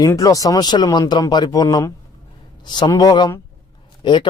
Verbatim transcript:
ఇంట్లో సమస్యలు మంత్రం పరిపూర్ణం, సంభోగం, ఏక